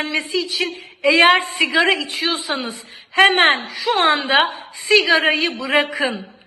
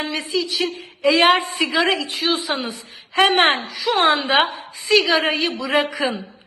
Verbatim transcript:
için eğer sigara içiyorsanız hemen şu anda sigarayı bırakın.